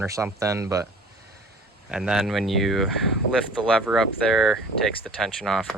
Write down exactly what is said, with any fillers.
or something, but and then when you lift the lever up there, it takes the tension off from